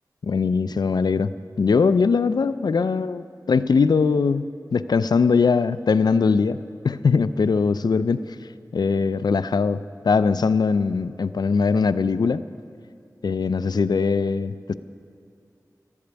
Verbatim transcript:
Buenísimo, me alegro. Yo, bien, la verdad, acá tranquilito, descansando ya, terminando el día, pero súper bien, eh, relajado. Estaba pensando en, en ponerme a ver una película. Eh, no sé si te, te-